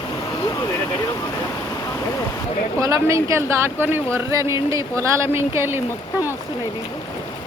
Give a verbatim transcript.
పొలం మింకెళ్ళి దాటుకొని ఒర్రె నిండి పొలాల మింకెళ్ళి మొత్తం వస్తున్నాయి నీళ్ళు.